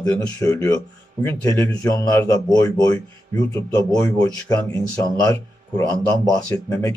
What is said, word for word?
adını söylüyor. Bugün televizyonlarda boy boy, YouTube'da boy boy çıkan insanlar Kur'an'dan bahsetmemek